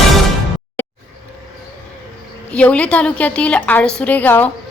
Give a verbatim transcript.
येवले तालुक्यातील आडसुरे गाव